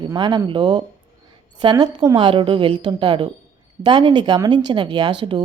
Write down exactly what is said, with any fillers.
విమానంలో సనత్కుమారుడు వెళ్తుంటాడు. దానిని గమనించిన వ్యాసుడు